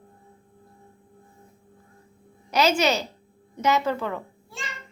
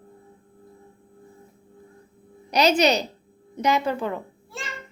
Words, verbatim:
এই যে ডায়াপার পরো।